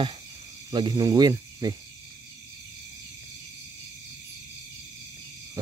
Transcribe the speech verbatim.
lagi nungguin nih.